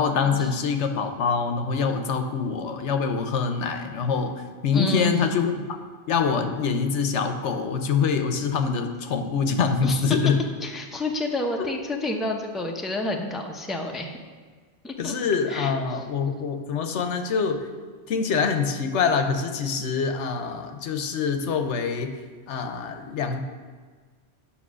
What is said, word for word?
我当时是一个宝宝，然后要我照顾我，要喂我喝奶，然后明天他嗯，就要我演一只小狗，我就会我是他们的宠物这样子。我觉得我第一次听到这个，我觉得很搞笑诶。可是呃，我我怎么说呢？就听起来很奇怪啦。可是其实呃，就是作为呃两